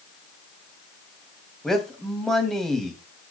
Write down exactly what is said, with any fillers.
with money.